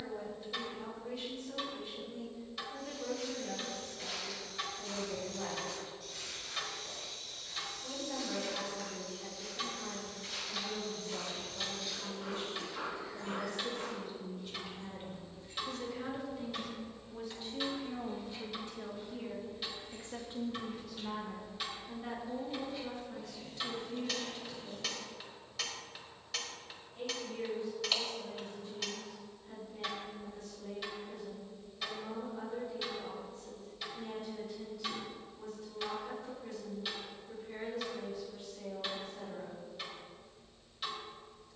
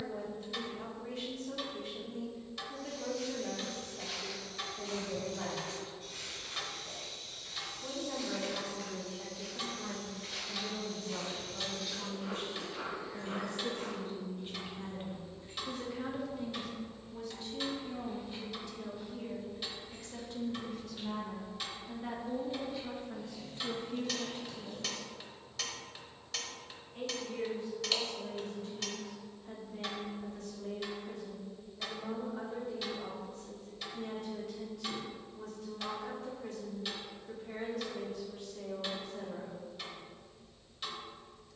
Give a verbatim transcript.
when keeping operations so efficiently that the birds were never suspected and they didn't last. When Emma and Aldrin had to confront a real disaster caused by the combination of U S citizens reaching Canada, his account of things was too harrowing to be detailed here, except in the briefest manner, and that only with reference to a few particulars. Eight years, this ladies and gents, had been in the slave prison, and among other daily offices he had to attend to was to lock up the prison, prepare the slaves for sale, et cetera.